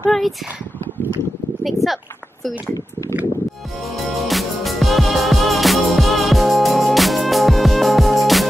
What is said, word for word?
Alright, next up, food.